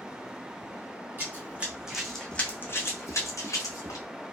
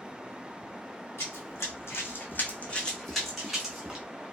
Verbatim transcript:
(no speech)